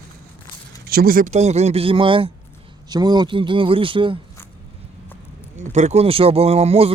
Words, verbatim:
Чому це питання ніхто не підіймає? Чому його ніхто не вирішує? Переконаний, що або нема мозку,